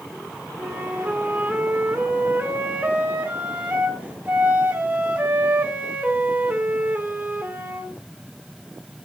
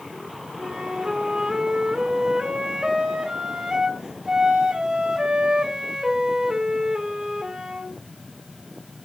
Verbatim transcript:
(no speech)